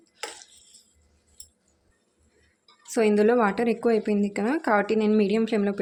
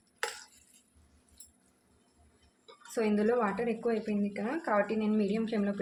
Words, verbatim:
so ఇందులో water ఎక్కువ అయిపోయింది కదా, కాబట్టి నేను మీడియం ఫ్లేమ్లో